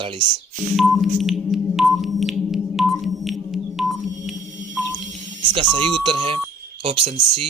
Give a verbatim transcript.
अड़तालीस। इसका सही उत्तर है ऑप्शन सी